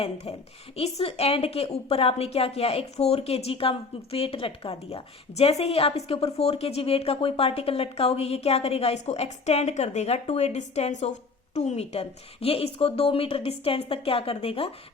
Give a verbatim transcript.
Length है। इस and के ऊपर आपने क्या किया, एक फोर के जी का वेट लटका दिया। जैसे ही आप इसके ऊपर फोर के जी वेट का कोई पार्टिकल लटकाओगे, ये क्या करेगा, इसको एक्सटेंड कर देगा to A distance of to metre. ये इसको दो मीटर डिस्टेंस तक क्या कर देगा,